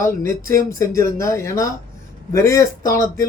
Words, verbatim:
நிச்சயம் செஞ்சிருங்க. ஏன்னா விரயஸ்தானத்தில்